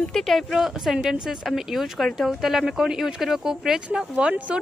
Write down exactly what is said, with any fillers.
एमती टाइप रो सेंटेंसेस आम यूज करते आम कौन यूज करवा को फ्रेज ना वन शुड